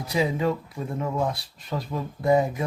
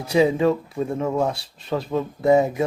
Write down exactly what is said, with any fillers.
He turned up with another lass, supposed to be their girl.